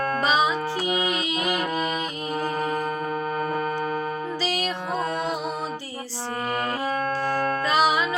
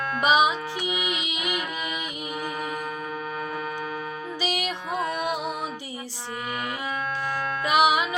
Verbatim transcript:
বাকি দেহ দিছে প্রাণ